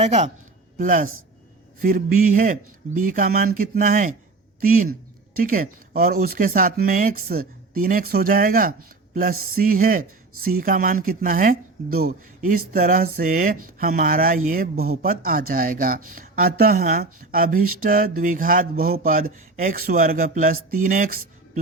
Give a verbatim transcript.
आएगा प्लस, फिर b है, b का मान कितना है तीन, ठीक है, और उसके साथ में x, तीन एक्स हो जाएगा, प्लस c है, c का मान कितना है दो। इस तरह से हमारा ये बहुपद आ जाएगा। अतः अभिष्ट द्विघात बहुपद x वर्ग प्लस तीन एक्स